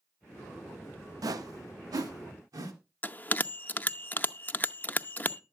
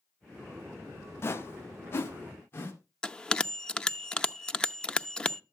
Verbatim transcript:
(no speech)